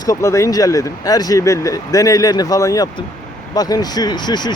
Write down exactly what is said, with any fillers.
Skopla da inceledim. Her şey belli. Deneylerini falan yaptım. Bakın şu şu şu